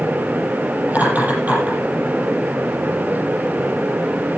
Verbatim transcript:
(no speech)